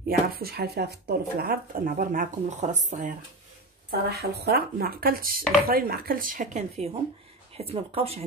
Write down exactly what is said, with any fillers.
يعرفوا شحال فيها في الطول وفي العرض. نعبر معكم الاخرى الصغيره. صراحه الاخرى ما عقلتش، الاخرين ما عقلتش شحال كان فيهم حيت ما بقاوش